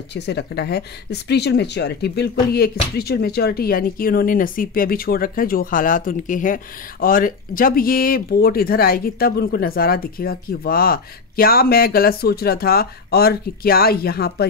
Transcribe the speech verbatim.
अच्छे से रखना है। स्पिरिचुअल मैच्योरिटी, बिल्कुल ये एक स्पिरिचुअल मैच्योरिटी, यानी कि उन्होंने नसीब पे अभी छोड़ रखा है जो हालात उनके हैं, और जब ये बोट इधर आएगी तब उनको नज़ारा दिखेगा कि वाह क्या मैं गलत सोच रहा था और क्या यहाँ पर